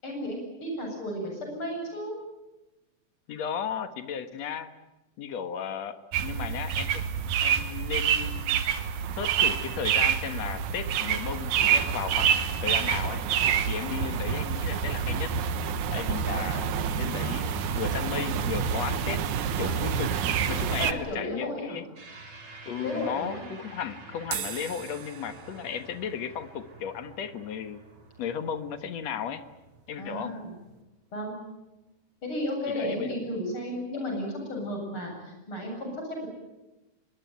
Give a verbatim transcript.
Em nghĩ đi Tà Xùa thì phải sân mây chứ. Thì đó thì bây giờ nha, như kiểu ờ, nhưng mà nhá em sẽ em nên search thử cái thời gian xem là Tết của người Mông thì em vào khoảng thời gian nào ấy, thì em đi lên đấy anh nghĩ là sẽ là hay nhất. Tại vì là lên đấy vừa săn mây mà vừa có ăn Tết kiểu vui vẻ, nói chung là em được trải Lễ nghiệm hội cái. hả? Ừ, Lễ hội nó hả? cũng không hẳn không hẳn là lễ hội đâu, nhưng mà tức là em sẽ biết được cái phong tục kiểu ăn Tết của người người Hơ Mông nó sẽ như nào ấy, em hiểu không? À, vâng. Thế thì ok, Thì để đấy em bây giờ tìm thử xem. Nhưng mà nếu trong trường hợp mà mà em không sắp xếp được